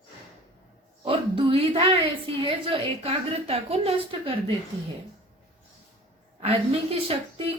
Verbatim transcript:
और दुविधा ऐसी है जो एकाग्रता को नष्ट कर देती है। आदमी की शक्ति